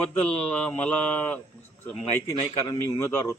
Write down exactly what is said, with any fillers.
बद्दल मला माहिती नाही, कारण मी उमेदवार होतो.